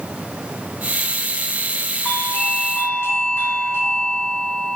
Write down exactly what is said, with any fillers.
(no speech)